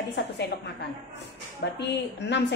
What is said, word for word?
Jadi satu sendok makan. Berarti enam